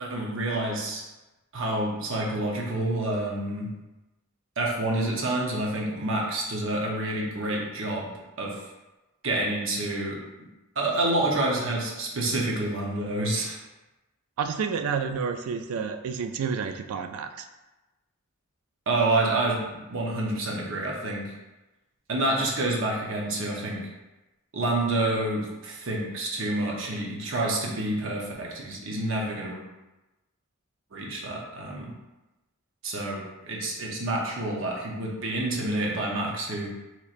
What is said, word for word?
I don't realize how psychological um, F one is at times, and I think Max does a, a really great job of getting into a, a lot of drivers' heads, specifically Lando's. I just think that Lando Norris is uh, is intimidated by Max. Oh, I, I one hundred percent agree. I think, and that just goes back again to I think Lando thinks too much. He tries to be perfect. He's, he's never going to reach that. Um, so it's it's natural that he would be intimidated by Max, who